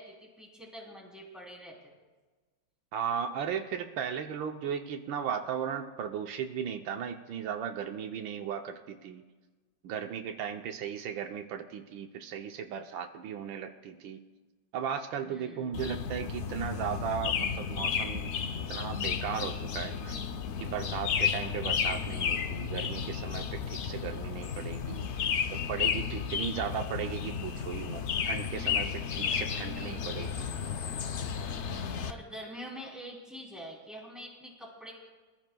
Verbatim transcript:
रहती थी, पीछे तक मंजे पड़े रहते थे। हाँ, अरे फिर पहले के लोग जो है कि इतना वातावरण प्रदूषित भी नहीं था ना, इतनी ज्यादा गर्मी भी नहीं हुआ करती थी। गर्मी के टाइम पे सही से गर्मी पड़ती थी, फिर सही से बरसात भी होने लगती थी। अब आजकल तो देखो, मुझे हम्म। लगता है कि इतना ज्यादा मतलब मौसम इतना बेकार हो चुका है कि बरसात के टाइम पे बरसात नहीं होती, गर्मी के समय पे ठीक से गर्मी नहीं पड़ेगी, और पड़ेगी तो इतनी ज्यादा पड़ेगी कि पूछो ही मत, ठंड के समय पे ठीक से ठंड नहीं पड़ेगी। पर गर्मियों में एक चीज है कि हमें इतने कपड़े